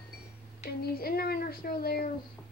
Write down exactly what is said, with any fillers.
And these inner inner still there.